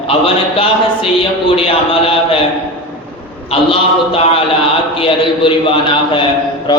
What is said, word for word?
அவனுக்காக செய்யக்கூடிய அமலாக அல்லாஹு தஆலா ஆக்கி அருள் புரிவானாக.